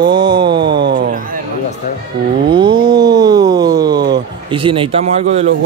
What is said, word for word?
Oh. Uh. Y si necesitamos algo de los